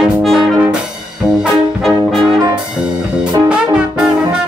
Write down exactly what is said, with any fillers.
(no speech)